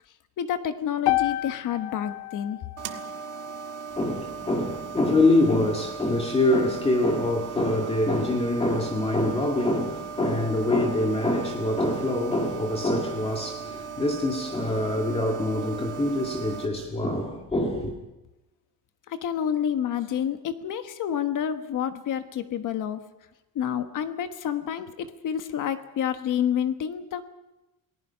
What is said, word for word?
with the technology they had back then. It really was. The sheer scale of uh, their engineering was mind-boggling, and the way they managed water flow over such vast distance uh, without modern computers is just wow. I can only imagine. It makes you wonder what we are capable of now, and but sometimes it feels like we are reinventing the